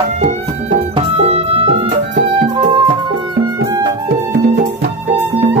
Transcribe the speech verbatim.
(no speech)